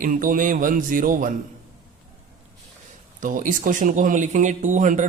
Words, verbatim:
Into में one zero one. तो इस क्वेश्चन को हम लिखेंगे टू हंड्रेड